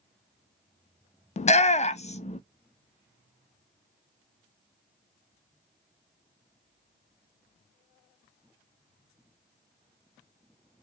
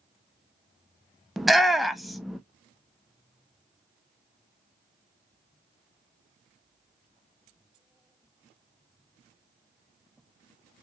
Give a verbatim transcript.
Ass!